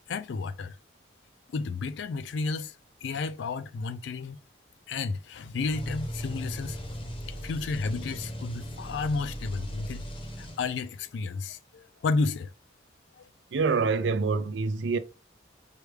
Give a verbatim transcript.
and water. With better materials, A I-powered monitoring, and real-time simulations, future habitats could be far more stable than earlier experience. What do you say? You're right about easier